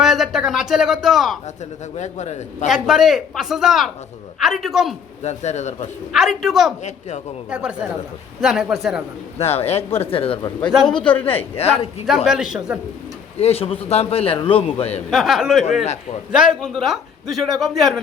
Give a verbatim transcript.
ছয় হাজার টাকা না চাইলে কত? না চাইলে থাকবে একবারে একবারে পাঁচ হাজার। আর একটু কম জান চার হাজার পাঁচশো। আর একটু কম একটু কম একবার চার হাজার জান একবার চার হাজার না একবার চার হাজার পাঁচশো ভাই কবুতরই নাই আর কি জান বিয়াল্লিশশো জান এই সমস্ত দাম পাইলে আর লো মোবাইল আমি লই যাই বন্ধুরা দুইশো টাকা কম দিয়ে